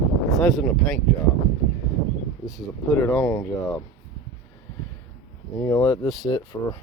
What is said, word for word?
This isn't a paint job. This is a put it on job. You're gonna let this sit for